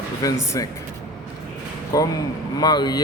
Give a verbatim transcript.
vingt-cinq comme Marie